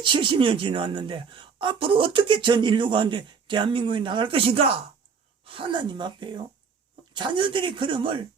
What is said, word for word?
칠십 년 지났는데 앞으로 어떻게 전 인류가 이제 대한민국이 나갈 것인가? 하나님 앞에요. 자녀들이 그름을